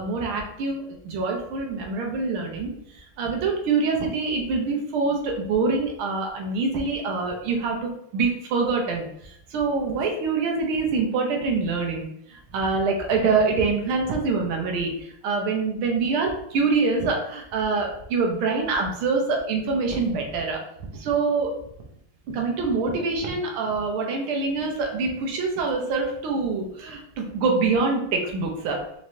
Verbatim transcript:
more active, joyful, memorable learning. Uh, without curiosity, it will be forced, boring, uh, and easily uh, you have to be forgotten. So, why curiosity is important in learning? Uh, like it, uh, it enhances your memory. Uh, when when we are curious, uh, your brain absorbs information better. So coming to motivation, uh, what I'm telling is uh, we pushes ourselves to to go beyond textbooks. uh.